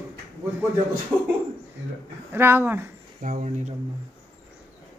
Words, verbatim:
Ravan Ravan